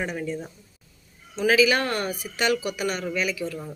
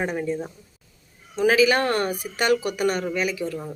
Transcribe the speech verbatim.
வேண்டியதுதான். முன்னாடிலாம் சித்தாள் கொத்தனார் வேலைக்கு வருவாங்க.